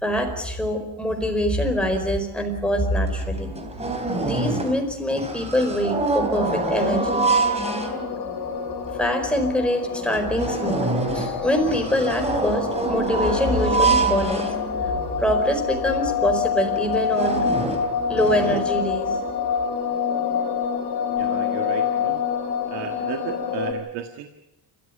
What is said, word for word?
Facts show motivation rises and falls naturally. These myths make people wait for perfect energy. Facts encourage starting small. When people act first, motivation usually follows. Progress becomes possible even on low energy days. Yeah, you're right. You know, uh, another uh, interesting